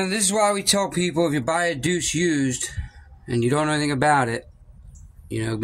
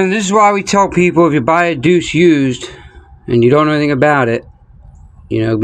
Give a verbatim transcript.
And this is why we tell people, if you buy a deuce used and you don't know anything about it, you know,